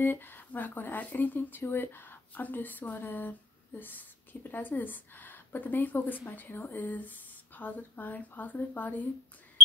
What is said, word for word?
I'm not going to add anything to it. I'm just going to just keep it as is. But the main focus of my channel is positive mind, positive body,